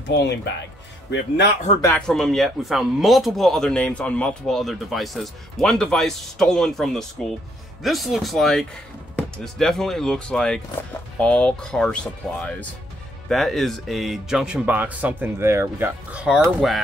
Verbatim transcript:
bowling bag. We have not heard back from him yet. We found multiple other names on multiple other devices. One device stolen from the school. This looks like, this definitely looks like all car supplies. That is a junction box, something there. We got car wax.